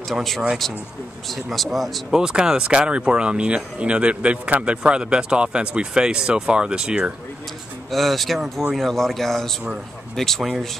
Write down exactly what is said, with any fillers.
throwing strikes and just hitting my spots. What was kind of the scouting report on them? You know, you know they, they've kind of, they're probably the best offense we've faced so far this year. Uh, scouting report, you know, a lot of guys were big swingers.